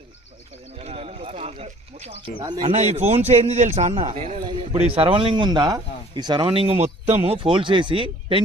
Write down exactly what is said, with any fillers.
అన్న ఈ ఫోన్స్ ఏంది తెలుసా అన్న, ఇప్పుడు ఈ సరౌండింగ్ ఉందా, ఈ సరౌండింగ్ మొత్తము ఫోల్డ్ చేసి